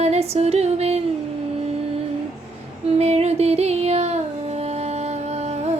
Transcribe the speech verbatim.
മനസ്സുരുവൻ മെഴുതിരിയാ